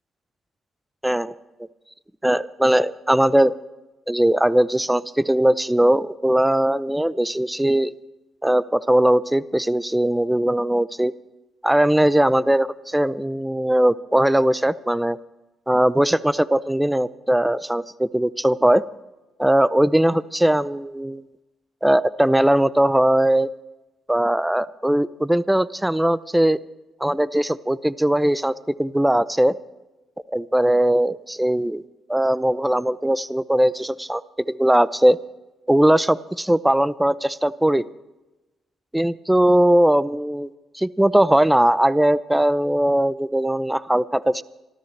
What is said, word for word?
হ্যাঁ, হ্যাঁ, মানে আমাদের যে আগের যে সংস্কৃতি গুলো ছিল ওগুলা নিয়ে বেশি বেশি আহ, কথা বলা উচিত, বেশি বেশি মুভি বানানো উচিত। আর এমনি যে আমাদের হচ্ছে উম পহেলা বৈশাখ মানে আহ, বৈশাখ মাসের প্রথম দিনে একটা সাংস্কৃতিক উৎসব হয়। আহ, ওই দিনে হচ্ছে উম, আহ, একটা মেলার মতো হয়, বা ওই ওদিনকে হচ্ছে আমরা হচ্ছে আমাদের যেসব ঐতিহ্যবাহী সাংস্কৃতিক গুলো আছে একবারে সেই আহ, মোগল আমল থেকে শুরু করে যেসব সাংস্কৃতিক গুলো আছে ওগুলা সবকিছু পালন করার চেষ্টা করি। কিন্তু ঠিক মতো হয় না। আগেকার আহ, যুগে যেমন হাল খাতা ছিল,